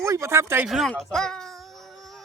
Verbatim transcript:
อุ้ยประทับใจพี่น้อง